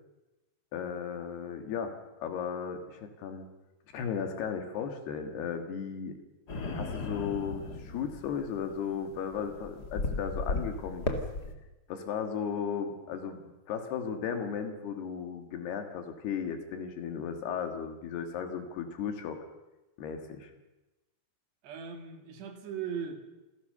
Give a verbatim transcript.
Äh, ja, aber ich hätte dann, ich kann mir das gar nicht vorstellen. Äh, wie, hast du so Schulstories oder so, wa- wa- als du da so angekommen bist? Was war so, also was war so der Moment, wo du gemerkt hast, okay, jetzt bin ich in den U S A, also wie soll ich sagen, so ein Kulturschock mäßig? Ähm, ich hatte